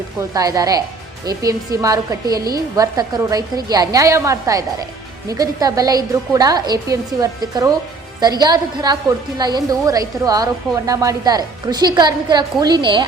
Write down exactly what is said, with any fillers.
ಇಟ್ಕೊಳ್ತಾ ಇದ್ದಾರೆ. ಎಪಿಎಂಸಿ ಮಾರುಕಟ್ಟೆಯಲ್ಲಿ ವರ್ತಕರು ರೈತರಿಗೆ ಅನ್ಯಾಯ ಮಾಡ್ತಾ ಇದ್ದಾರೆ. ನಿಗದಿತ ಬೆಲೆ ಇದ್ರೂ ಕೂಡ ಎಪಿಎಂಸಿ ವರ್ತಕರು ಸರಿಯಾದ ದರ ಕೊಡ್ತಿಲ್ಲ ಎಂದು ರೈತರು ಆರೋಪವನ್ನ ಮಾಡಿದ್ದಾರೆ. ಕೃಷಿ ಕಾರ್ಮಿಕರ ಕೂಲಿನೇ